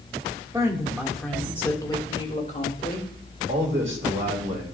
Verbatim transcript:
Burn them, my friend, said Blakeney laconically. All this the lad lay